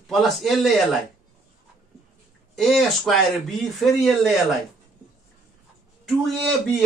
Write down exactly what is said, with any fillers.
plus यसले यसलाई a square b फेरि यसले यसलाई टू ए बी